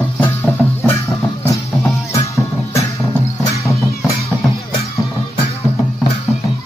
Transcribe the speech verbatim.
(no speech)